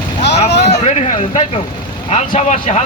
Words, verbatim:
আপনার তাই তো হালসাবাসী